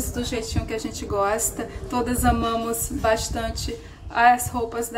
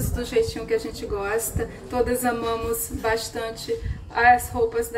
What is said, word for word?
do jeitinho que a gente gosta. Todas amamos bastante as roupas da